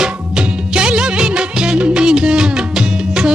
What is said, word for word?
(no speech)